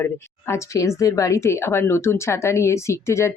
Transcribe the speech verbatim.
পারবে। আজ ফ্রেন্ডসদের বাড়িতে আবার নতুন ছাতা নিয়ে শিখতে যাচ্ছি।